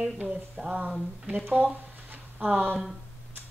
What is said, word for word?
with um, nickel. Um,